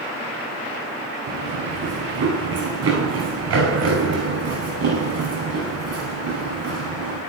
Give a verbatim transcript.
(no speech)